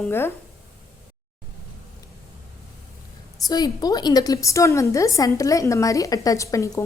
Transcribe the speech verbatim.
So இப்போது இந்த clip stone வந்து சென்டரில் இந்த மாதிரி அட்டாச் பண்ணிக்கோங்க.